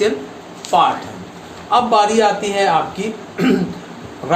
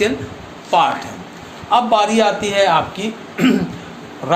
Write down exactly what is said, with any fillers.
Part है। अब बारी आती है आपकी